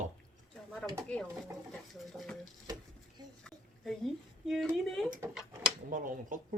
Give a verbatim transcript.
자, 말아볼게요. 유리네. 엄마랑 오늘 컷